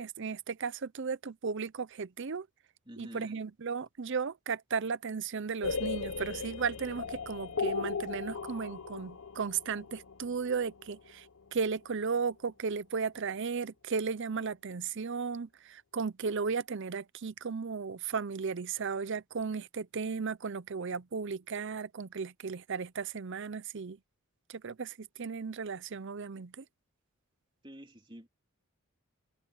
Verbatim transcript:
es- en este caso tú de tu público objetivo y, por Ujú. ejemplo, yo captar la atención de los niños, pero sí igual tenemos que como que mantenernos como en con- constante estudio de que qué le coloco, qué le puede atraer, qué le llama la atención, con qué lo voy a tener aquí como familiarizado ya con este tema, con lo que voy a publicar, con qué les, qué les daré esta semana, sí. Yo creo que sí tienen relación, obviamente. Sí, sí, sí.